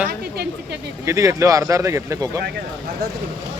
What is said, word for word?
किती घेतले? अर्धा अर्धा घेतले कोकम.